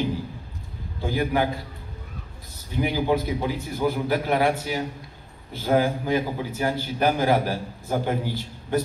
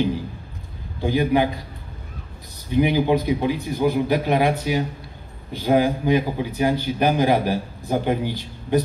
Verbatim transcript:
to jednak w imieniu polskiej policji złożył deklarację, że my jako policjanci damy radę zapewnić bezpieczeństwo